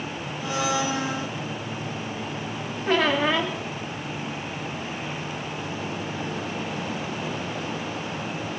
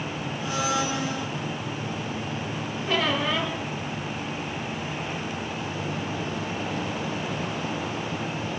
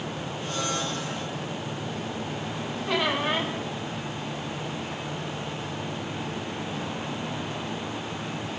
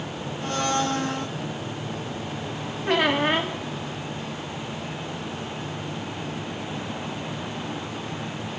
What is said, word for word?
(no speech)